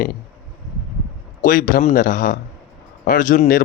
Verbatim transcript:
कोई भ्रम न रहा। अर्जुन निर्भय